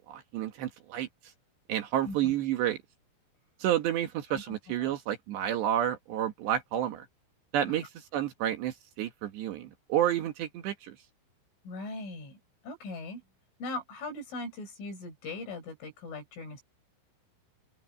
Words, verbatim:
blocking intense lights and harmful U V rays. So they're made from special materials like mylar or black polymer that makes the sun's brightness safe for viewing or even taking pictures. Right. Okay. Now, how do scientists use the data that they collect during a